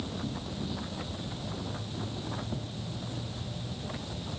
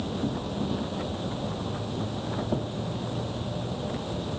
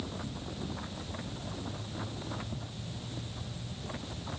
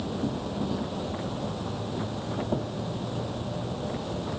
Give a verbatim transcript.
(no speech)